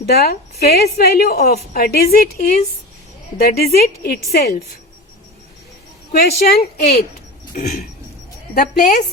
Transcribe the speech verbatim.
The face value of a digit is the digit itself. Question eight. The place